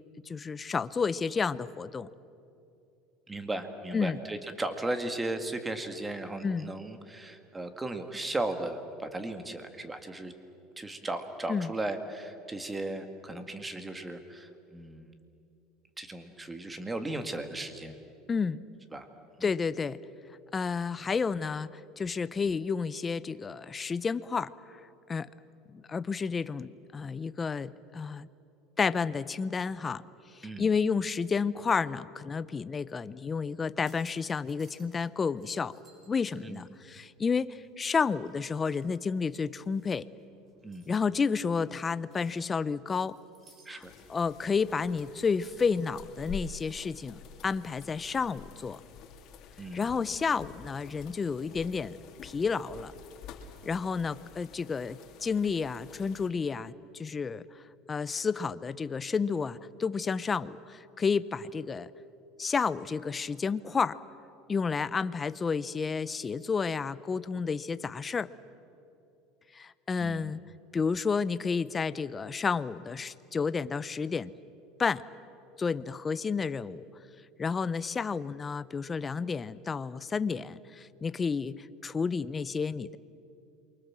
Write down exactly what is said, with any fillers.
就是少做一些这样的活动。明白明白，对，嗯。就找出来这些碎片时间，然后嗯。能，呃，更有效地把它利用起来，是吧？就是就是找找出嗯。来这些可能平时就是，嗯，这种属于就是没有利用起来的时间，嗯，是吧？对对对。呃，还有呢，就是可以用一些这个时间块儿，而而不是这种，呃，一个，呃，待办的清单哈。因为嗯。用时间块儿呢，可能比那个你用一个待办事项的一个清单更有效。为什么呢？嗯。因为上午的时候人的精力最充沛，然嗯。后这个时候他的办事效率高，是。呃，可以把你最费脑的那些事情安排在上午做。然后嗯。下午呢，人就有一点点疲劳了，然后呢，呃，这个精力啊、专注力啊，就是，呃，思考的这个深度啊，都不像上午。可以把这个下午这个时间块儿，用来安排做一些协作呀、沟通的一些杂事儿。嗯，嗯。比如说你可以在这个上午的十九点到十点半做你的核心的任务。然后呢，下午呢，比如说两点到三点，你可以处理那些你的